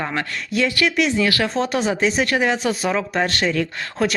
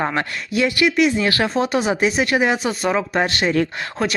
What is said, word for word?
Є ще пізніше фото за тисяча дев'ятсот сорок перший рік, хоча